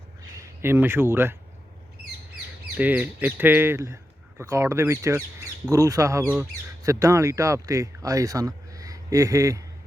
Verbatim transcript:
ਇਹ ਮਸ਼ਹੂਰ ਹੈ। ਤੇ ਇੱਥੇ ਰਿਕਾਰਡ ਦੇ ਵਿੱਚ ਗੁਰੂ ਸਾਹਿਬ ਸਿੱਧਾਂ ਵਾਲੀ ਢਾਬ ਤੇ ਆਏ ਸਨ। ਇਹ